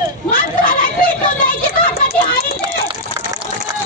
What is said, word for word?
मंत्रालयाची तुम्ही